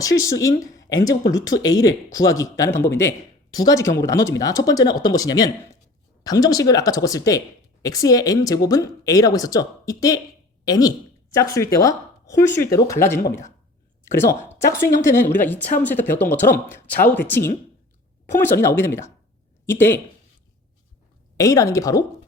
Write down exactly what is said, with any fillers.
실수인 n제곱분 루트 a를 구하기라는 방법인데 두 가지 경우로 나눠집니다. 첫 번째는 어떤 것이냐면 방정식을 아까 적었을 때 x의 n제곱은 a라고 했었죠. 이때 n이 짝수일 때와 홀수일 때로 갈라지는 겁니다. 그래서 짝수인 형태는 우리가 이 차 함수에서 배웠던 것처럼 좌우 대칭인 포물선이 나오게 됩니다. 이때 a라는 게 바로